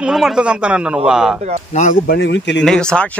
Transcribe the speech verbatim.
ముందు మాట్లాడతాను నువ్వా నాకు బండి గురించి తెలియదు నీకు సాక్షి